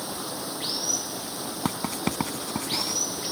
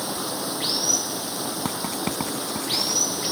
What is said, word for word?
(no speech)